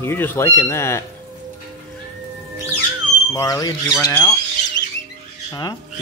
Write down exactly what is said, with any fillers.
You're just liking that. Marley, did you run out? Huh?